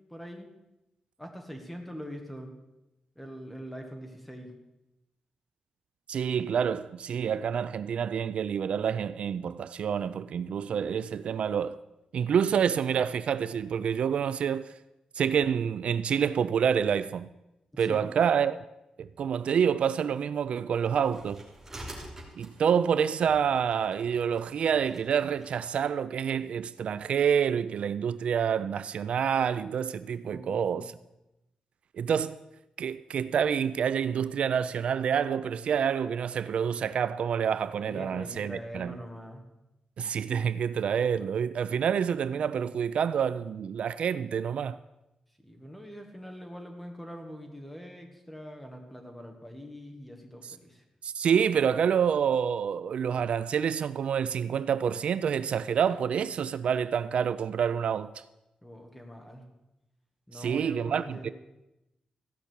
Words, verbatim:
por ahí. Hasta seiscientos lo he visto, el, el iPhone dieciséis. Sí, claro, sí, acá en Argentina tienen que liberar las im- importaciones, porque incluso ese tema lo... Incluso eso, mira, fíjate, sí, porque yo he conocido, sé que en, en Chile es popular el iPhone, pero Sí, acá, eh, como te digo, pasa lo mismo que con los autos. Y todo por esa ideología de querer rechazar lo que es e- extranjero y que la industria nacional y todo ese tipo de cosas. Entonces, que, que está bien que haya industria nacional de algo, pero si hay algo que no se produce acá, ¿cómo le vas a poner sí, tenés que aranceles traerlo para nomás. si tienes que traerlo? Y al final eso termina perjudicando a la gente nomás. Sí, pero no, y al final igual le pueden cobrar un poquitito extra, ganar plata para el país y así todos felices. Sí, pero acá lo- los aranceles son como del cincuenta por ciento, es exagerado, por eso se vale tan caro comprar un auto. Oh, qué mal. No, Sí, qué mal, yo, porque